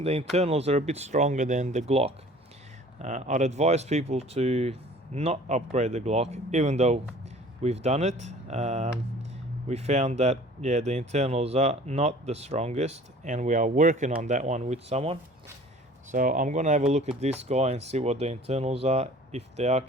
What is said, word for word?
The internals are a bit stronger than the Glock. Uh, I'd advise people to not upgrade the Glock, even though we've done it. Um, we found that yeah, the internals are not the strongest, and we are working on that one with someone. So I'm gonna have a look at this guy and see what the internals are. If they are